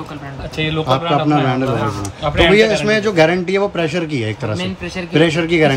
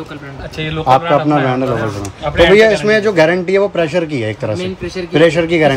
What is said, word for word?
अच्छा, ये आपका अपना ब्रांड है लोकल ब्रांड। तो भैया इसमें जो गारंटी है वो प्रेशर की है, एक तरह से प्रेशर की गारंटी